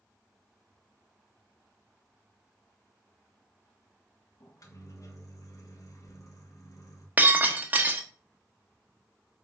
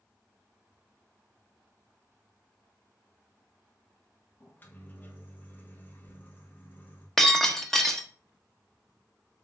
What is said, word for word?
(no speech)